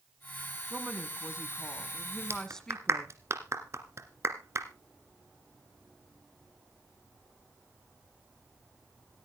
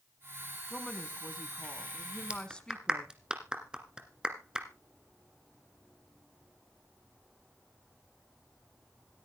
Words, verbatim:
Dominic was he called, of whom I speak of.